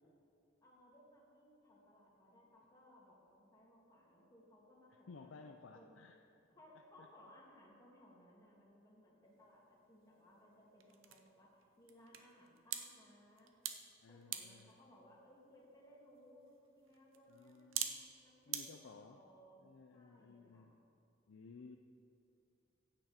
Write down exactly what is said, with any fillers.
อ่าด้วยความที่แถวตลาดน้อยได้ตั๊กก็แบบมองซ้ายมองขวาเนาะคือเขาก็มาขาย มองอาหารซ้ายมองขวาคนข้อข้อสองอาหารคนแถวนั้นอ่ะมันมันเหมือนเป็นตลาดนัดจริงแต่ว่ามันจะเป็นยังไงแบบว่ามีร้านอาหารใต้นะคอ่นแถวนั้นเขาาก็บอกว่าเอ้ยไปไปได้รู้จริงๆแล้วตัวอ๋เนี้ยมันอมันไม่มีไม่มีเจ้าขอเจ้าของเออเอใช่อเออเออค่ะอืม